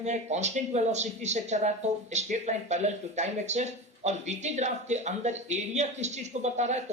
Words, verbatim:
Constant velocity से चला तो straight line parallel to time access, और वीटी ग्राफ के अंदर एरिया किस चीज को बता रहा है?